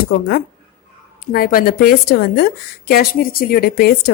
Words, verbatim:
வச்சுக்கோங்க. நான் இப்போ அந்த பேஸ்ட்டை வந்து காஷ்மீரி சில்லியோடைய பேஸ்ட்டை